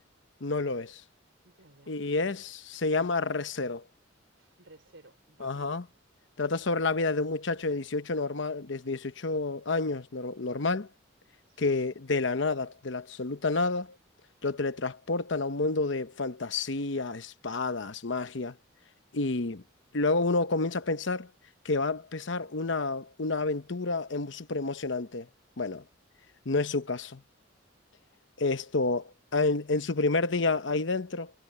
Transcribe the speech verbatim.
No lo es. Ya, Y es, se llama Re:Zero. recero. Vale. Ajá. Trata sobre la vida de un muchacho de dieciocho normal, de dieciocho años nor- normal, que de la nada, de la absoluta nada, lo teletransportan a un mundo de fantasía, espadas, magia. Y luego uno comienza a pensar que va a empezar una, una aventura em- súper emocionante. Bueno, no es su caso. Esto, en, en su primer día ahí dentro.